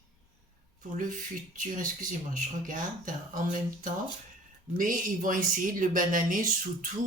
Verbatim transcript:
pour le futur. Excusez-moi, je regarde en même temps. Mais ils vont essayer de le bananer sous tout